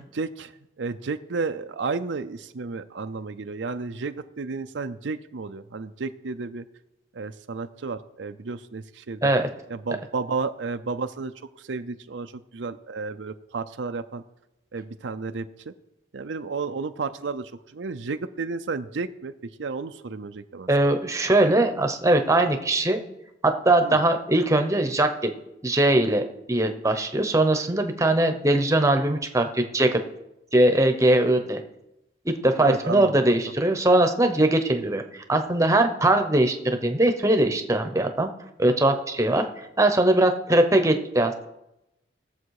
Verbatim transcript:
Jack, e, Jack'le aynı ismi mi anlama geliyor? Yani Jagged dediğin insan Jack mi oluyor? Hani Jack diye de bir e, sanatçı var. E, biliyorsun Eskişehir'de. Evet. Ya ba- Evet. baba e, babasını çok sevdiği için ona çok güzel e, böyle parçalar yapan e, bir tane rapçi. Ya benim o- onun parçaları da çok hoşuma gidiyor. Jagged dediğin insan Jack mi? Peki yani onu sorayım öncelikle ben sana. Ee, şöyle aslında evet aynı kişi. Hatta Hı. daha ilk önce Jacket J ile diye başlıyor. Sonrasında bir tane delüzyon albümü çıkartıyor. Jacket C E G I D. İlk defa Evet, ismini orada anladım. değiştiriyor. Sonrasında Jack'e çeviriyor. Aslında her tarz değiştirdiğinde ismini değiştiren bir adam. Öyle tuhaf bir şey var. En sonunda biraz trap'e geçti aslında.